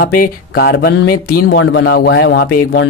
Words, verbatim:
यहाँ पे कार्बन में तीन बॉन्ड बना हुआ है, वहां पे एक बॉन्ड